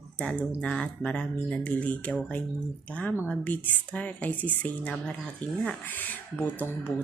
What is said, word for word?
Lalo na at maraming nanliligaw kay Mika, mga big star, kay si Zainab Haraki nga, butong-buto